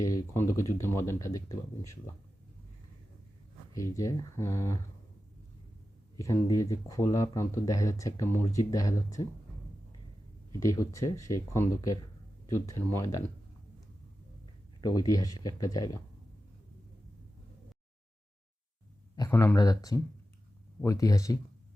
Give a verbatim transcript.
খন্দকের যুদ্ধে ময়দানটা দেখতে পাবো ইনশাল্লাহ। এই যে এখান দিয়ে যে খোলা প্রান্ত দেখা যাচ্ছে, একটা মসজিদ দেখা যাচ্ছে, এটাই হচ্ছে সেই খন্দকের যুদ্ধের ময়দান, একটা ঐতিহাসিক একটা জায়গা। এখন আমরা যাচ্ছি ঐতিহাসিক